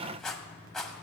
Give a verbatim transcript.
(no speech)